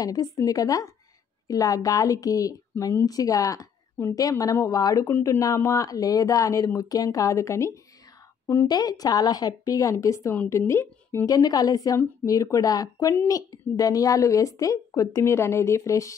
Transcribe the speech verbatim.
కనిపిస్తుంది కదా. ఇలా గాలికి మంచిగా ఉంటే మనము వాడుకుంటున్నామా లేదా అనేది ముఖ్యం కాదు, కానీ ఉంటే చాలా హ్యాపీగా అనిపిస్తూ ఉంటుంది. ఇంకెందుకు ఆలస్యం, మీరు కూడా కొన్ని ధనియాలు వేస్తే కొత్తిమీర అనేది ఫ్రెష్